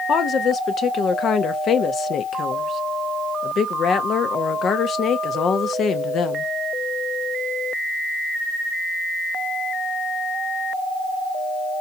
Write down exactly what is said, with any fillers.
Hogs of this particular kind are famous snake killers. A big rattler or a garter snake is all the same to them.